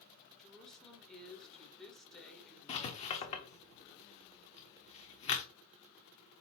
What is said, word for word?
Jerusalem is to this day a